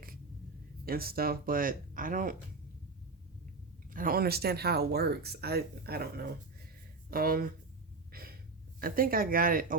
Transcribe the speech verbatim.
and stuff, but I don't I don't understand how it works. I I don't know. Um I think I got it